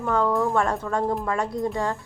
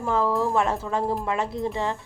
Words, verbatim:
மாவும் வள தொடங்கும் வழங்குகின்ற